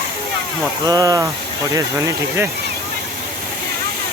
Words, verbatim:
ମତ ପଢ଼ି ଆସିବନି ଠିକ୍ ସେ